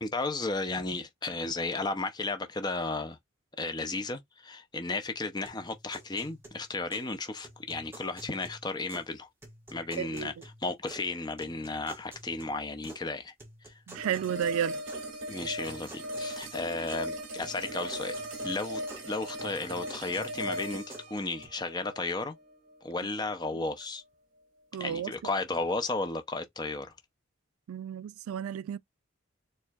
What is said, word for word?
كنت عاوز آه، يعني آه، زي ألعب معاكي لعبة كده آه، لذيذة. إن هي فكرة إن إحنا نحط حاجتين اختيارين ونشوف يعني كل واحد فينا يختار إيه ما بينهم، ما بين آه، موقفين، ما بين آه، حاجتين معينين كده يعني. حلو ده، يلا. ماشي يلا بينا. آه، أسألك أول سؤال. لو لو اخت... لو اتخيرتي ما بين إن أنت تكوني شغالة طيارة ولا غواص، يعني تبقي غواصة. قائد غواصة ولا قائد طيارة؟ مم، بص، هو انا الاتنين